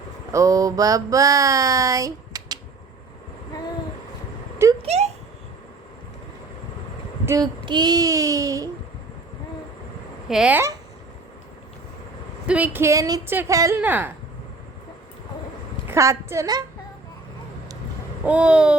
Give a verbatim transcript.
Oh, bye-bye. Tuki. Tuki. হ্যাঁ তুমি খেয়ে নিচ্ছ খেলনা খাচ্ছে না ও